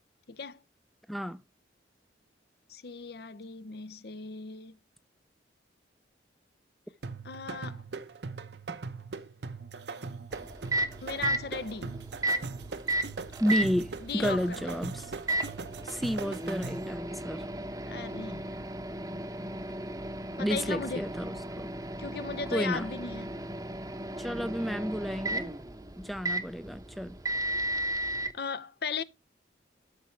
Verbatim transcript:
ठीक है। हाँ। सी या डी में से आ, मेरा आंसर है डी। डी गलत जवाब, she was the right answer. Dyslexia था उसको, क्योंकि मुझे तो याद भी नहीं है। चलो अभी मैम बुलाएंगे, जाना पड़ेगा। चल आ, पहले